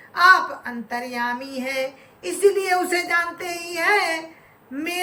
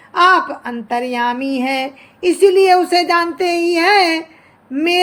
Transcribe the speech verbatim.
आप अंतर्यामी है, इसीलिए उसे जानते ही है।